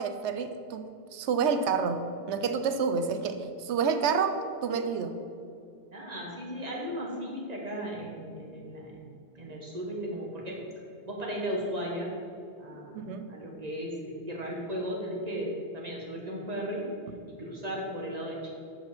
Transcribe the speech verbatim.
el ferry, tú subes el carro. No es que tú te subes, es que subes el carro tú metido. Ah, sí, sí, hay uno así, viste, acá en, en, en- en el sur, viste, como porque vos para ir a Ushuaia, a, Ujú. a lo que es Tierra del Fuego, tenés que también subirte a un ferry y cruzar por el lado de Chile.